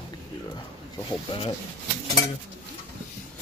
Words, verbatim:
Yeah, it's a whole bag. Yeah.